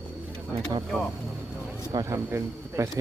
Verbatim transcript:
นะครับผมก็ทำเป็นประเทศ